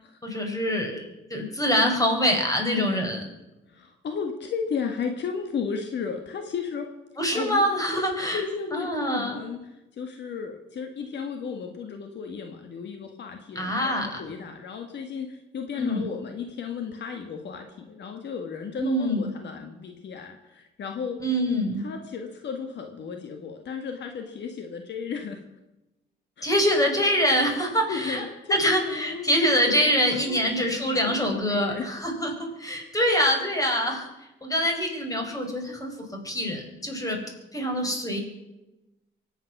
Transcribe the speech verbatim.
或者是就自然好美啊那种人。哦，这点还真不是。他其实不是吗？呃，他他是现在跟我啊。们就是其实一天会给我们布置个作业嘛，留一个话题，然后让他啊。回答。然后最近又变成了我嗯。们一天问他一个话题，然后就有人真的问过他嗯。的 MBTI，然后他嗯。其实测出很多结果，但是他是铁血的 J 人。铁血的 J 人，对，就那他是铁血的 J 人一年只出两首歌儿。对呀对呀，我刚才听你的描述，我觉得他很符合 P 人，就是非常地随